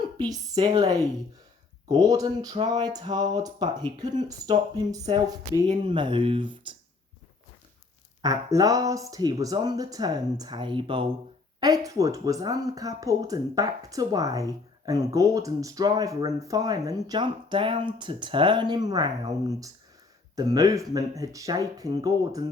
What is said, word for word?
Don't be silly. Gordon tried hard, but he couldn't stop himself being moved. At last he was on the turntable. Edward was uncoupled and backed away, and Gordon's driver and fireman jumped down to turn him round. The movement had shaken Gordon's